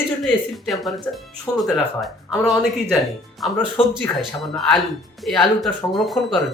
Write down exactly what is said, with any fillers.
এই জন্য acid temperature ষোলোতে রাখা হয়। আমরা অনেকেই জানি আমরা সবজি খাই সামান্য আলু, এই আলুটা সংরক্ষণ করার